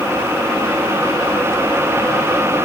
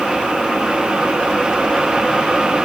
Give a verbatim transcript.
(no speech)